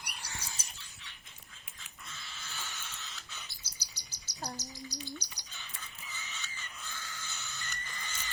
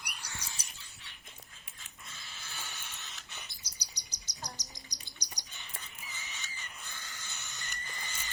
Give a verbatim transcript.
(no speech)